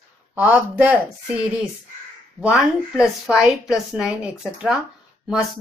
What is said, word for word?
of the series one plus five plus nine et cetera must